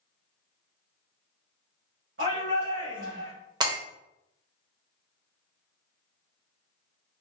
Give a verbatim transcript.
Are you ready?